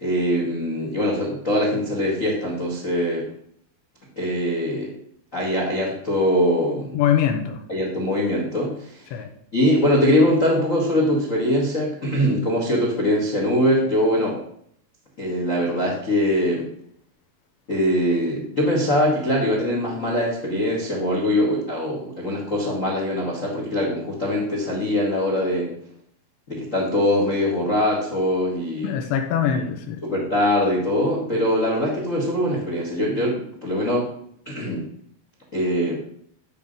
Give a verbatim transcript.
Eh, y bueno, so- toda la gente sale de fiesta, entonces eh, hay, hay harto, Movimiento. hay harto movimiento. Sí. Y bueno, te quería preguntar un poco sobre tu experiencia, cómo ha sido tu experiencia en Uber. Yo, bueno, eh, la verdad es que eh, yo pensaba que, claro, iba a tener más malas experiencias o algo, yo- o algunas cosas malas iban a pasar, porque, claro, como justamente salía en la hora de, de que están todos medio borrachos y, Exactamente, y sí. súper tarde y todo, pero la verdad es que tuve súper buena experiencia. Yo, yo, por lo menos, eh,